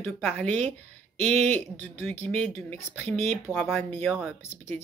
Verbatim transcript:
de parler et de, de, guillemets, de m'exprimer pour avoir une meilleure possibilité